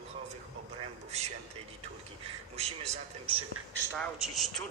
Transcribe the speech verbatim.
duchowych obrębów świętej liturgii. Musimy zatem przekształcić